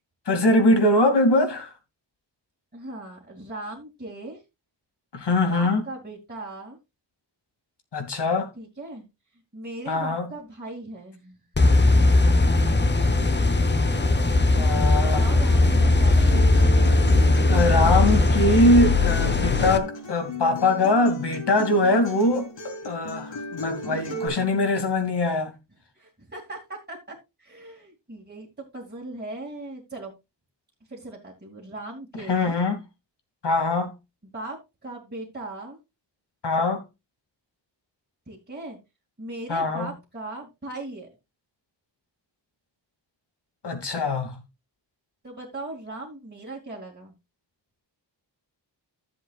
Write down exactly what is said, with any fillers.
फिर से रिपीट करो आप एक बार। हाँ, राम के हम्म बाप हम्म। का बेटा, अच्छा। ठीक है, मेरे हाँ बाप का हाँ। भाई है। बताओ यहाँ से मैं क्या बोलूं। अ, राम के अ, पिता अ, पापा का बेटा जो है वो अ, मैं भाई क्वेश्चन ही मेरे समझ नहीं आया। यही तो पजल है। चलो फिर से बताती हूँ। राम के हम्म हम्म। हाँ हाँ। बाप का बेटा, हाँ ठीक है, मेरे बाप हाँ। का भाई है। अच्छा। तो बताओ राम मेरा क्या लगा।